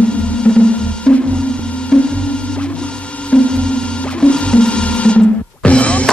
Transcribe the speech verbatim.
(no speech)